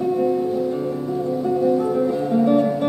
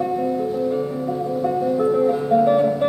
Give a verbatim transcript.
(no speech)